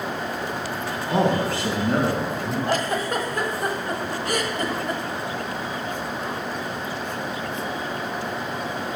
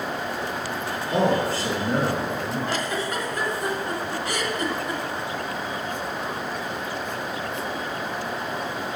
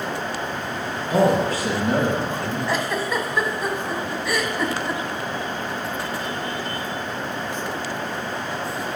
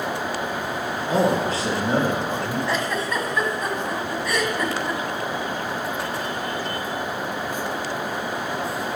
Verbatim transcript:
Oh, I said another one.